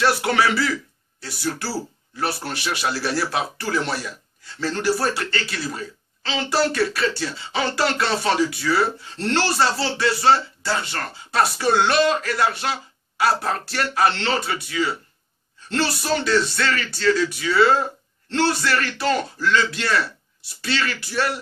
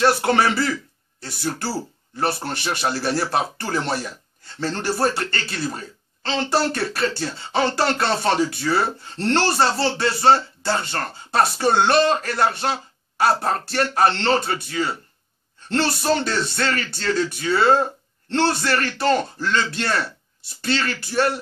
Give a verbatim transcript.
teste comme un but. Et surtout, lorsqu'on cherche à les gagner par tous les moyens. Mais nous devons être équilibrés. En tant que chrétiens, en tant qu'enfants de Dieu, nous avons besoin d'argent. Parce que l'or et l'argent appartiennent à notre Dieu. Nous sommes des héritiers de Dieu. Nous héritons le bien spirituel